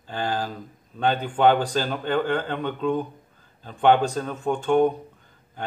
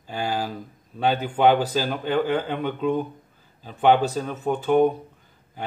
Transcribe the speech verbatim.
and ninety-five percent of M A C R U and five percent of photo.